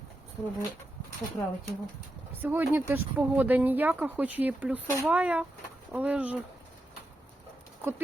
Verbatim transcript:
Спробую поправити його. Сьогодні теж погода ніяка, хоч і плюсова, але ж